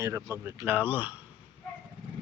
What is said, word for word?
Hirap magreklamo.